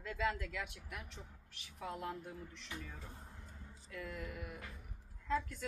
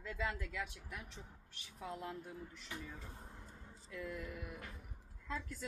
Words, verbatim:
Ve ben de gerçekten çok şifalandığımı düşünüyorum. Ee, herkese